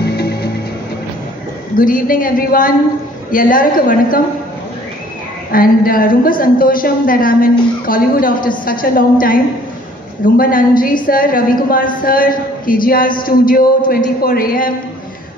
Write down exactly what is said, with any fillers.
Good evening, everyone. Ellarukku vanakkam. And rumba santosham that I'm in Kollywood after such a long time. Rumba Nandri sir, Ravi Kumar sir, K G R Studio, twenty-four A M